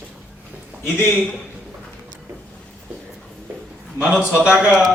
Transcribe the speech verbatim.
ఇది మనం స్వతహాగా